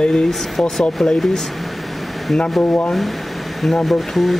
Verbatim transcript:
Ladies, for soap ladies, number one, number two,